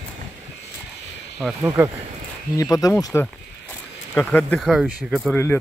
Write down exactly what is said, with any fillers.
Вот, ну как, не потому что, как отдыхающие, которые летом